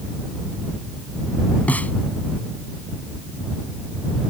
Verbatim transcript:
(no speech)